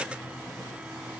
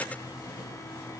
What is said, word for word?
(no speech)